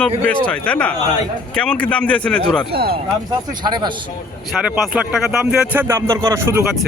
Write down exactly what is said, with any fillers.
Best হয় তাই না? কেমন কি দাম দিয়েছেন এই জোড়ার? সাড়ে পাঁচ সাড়ে পাঁচ লাখ টাকা দাম দিয়েছে, দাম দর করার সুযোগ আছে।